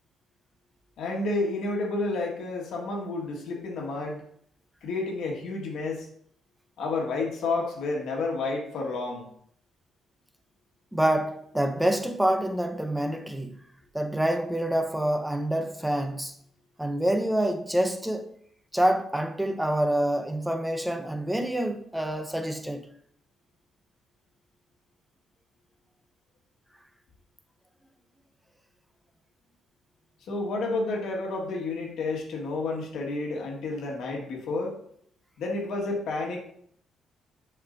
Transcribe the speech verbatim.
And uh, inevitably, like uh, someone would slip in the mud, creating a huge mess. Our white socks were never white for long. But the best part in that mandatory, the drying period of uh, under fans, and where you are just chat until our uh, information and where you uh, suggested. So, what about the terror of the unit test no one studied until the night before? Then it was a panic.